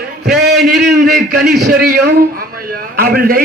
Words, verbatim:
தேனிருந்து கனி சொரியும் அவள்